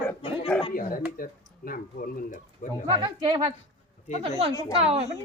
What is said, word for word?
ที่อะไรมีแต่น้ำโพนมันแบบว่าต้องเจ๊พัดมันจะอ้วนกว่าเก่า